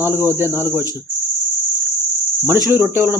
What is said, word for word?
నాలుగో అధ్యాయం నాలుగో వచనం. మనుషులు రొట్టె వలన